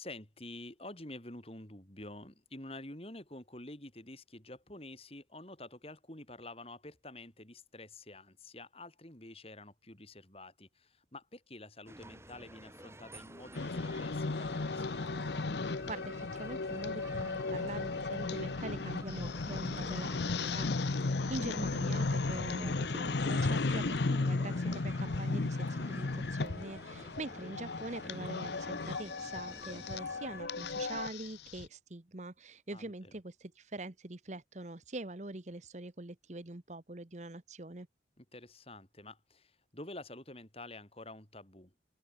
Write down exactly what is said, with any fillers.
Senti, oggi mi è venuto un dubbio. In una riunione con colleghi tedeschi e giapponesi ho notato che alcuni parlavano apertamente di stress e ansia, altri invece erano più riservati. Ma perché la salute mentale viene affrontata in modi così diversi nei paesi? Guarda, effettivamente il modo di parlare di salute mentale cambia molto in base alla cultura. In Germania vedo un'effettiva apertura grazie proprio a campagne di sensibilizzazione, mentre in Giappone prevaleva riservatezza per sia norme sociali che stigma. E Ah, ovviamente vero. queste differenze riflettono sia i valori che le storie collettive di un popolo e di una nazione. Interessante, ma dove la salute mentale è ancora un tabù?